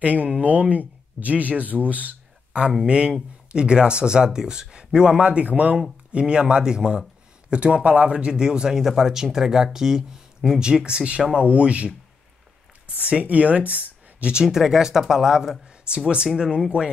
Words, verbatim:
em o nome de Jesus. Amém e graças a Deus. Meu amado irmão e minha amada irmã, eu tenho uma palavra de Deus ainda para te entregar aqui no dia que se chama hoje. E antes de te entregar esta palavra, se você ainda não me conhece,